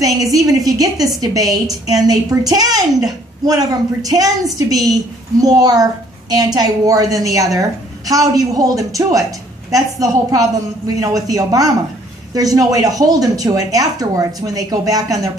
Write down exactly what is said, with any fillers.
thing is, even if you get this debate and they pretend, one of them pretends to be more anti-war than the other, how do you hold him to it? That's the whole problem, you know, with the Obama. There's no way to hold him to it afterwards when they go back on their